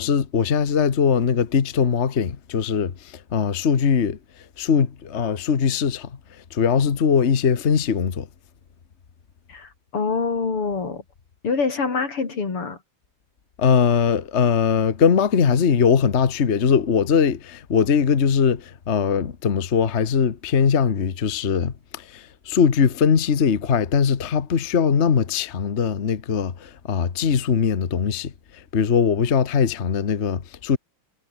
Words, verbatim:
是我现在是在做那个 digital marketing， 就是呃数据数呃数据市场，主要是做一些分析工作。哦，有点像 marketing 吗？呃呃，跟 marketing 还是有很大区别。就是我这我这一个就是呃怎么说，还是偏向于就是数据分析这一块，但是它不需要那么强的那个啊、呃技术面的东西。比如说，我不需要太强的那个数。